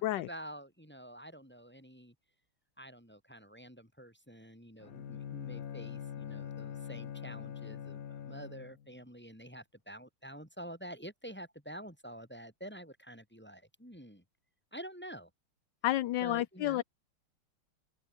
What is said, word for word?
Right. about, you know, I don't know, any I don't know, kinda random person, you know, who may who may face, you know, those same challenges of a mother, family, and they have to bal balance all of that. If they have to balance all of that, then I would kinda be like, "Hmm, I don't know." I don't know, I But, you feel know like